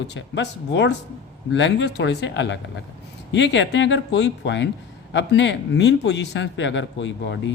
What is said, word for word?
कुछ है, बस वर्ड्स लैंग्वेज थोड़े से अलग अलग है। ये कहते हैं अगर कोई पॉइंट अपने मीन पोजीशन पे अगर कोई बॉडी